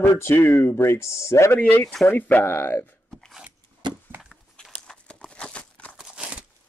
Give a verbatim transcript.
Number two, break seventy-eight twenty-five.